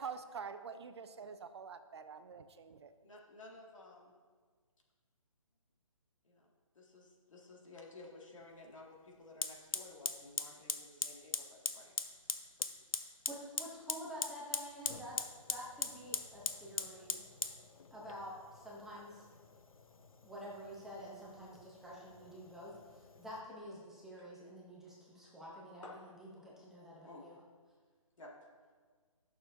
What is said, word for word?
postcard, what you just said is a whole lot better. I'm going to change it. None, none of, um, you know, this is this is the idea. We're sharing it not with people that are next door to us and marketing in the same neighborhood, right? What's, what's cool about that, Diane, is that that could be a theory about sometimes whatever you said and sometimes discretion. You do both. That to me is the series, and then you just keep swapping it out, and then people get to know that about you. Yep.